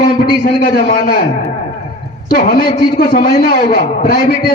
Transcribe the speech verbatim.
Competition का जमाना है, तो हमें चीज को समझना होगा। प्राइवेट